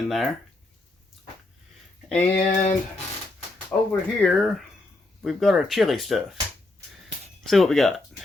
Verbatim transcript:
in there. And over here, we've got our chili stuff. See what we got.